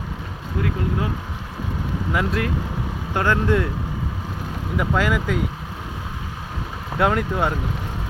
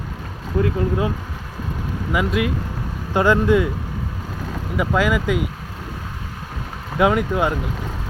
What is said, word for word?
கூறிக்கொள்கிறோம். நன்றி. தொடர்ந்து இந்த பயணத்தை கவனித்து வாருங்கள்.